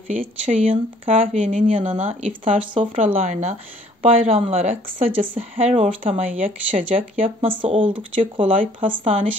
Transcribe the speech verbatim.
çayın, kahvenin yanına, iftar sofralarına, bayramlara, kısacası her ortama yakışacak, yapması oldukça kolay pastane